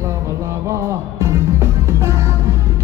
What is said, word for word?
Lava, lava.